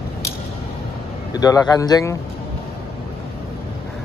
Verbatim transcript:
Idola Kanjeng.